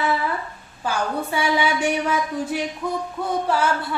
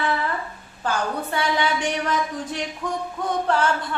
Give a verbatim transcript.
पाऊस आला देवा तुझे खूप खूप आभार.